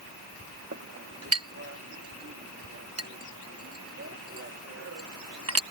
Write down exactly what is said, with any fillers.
(no speech)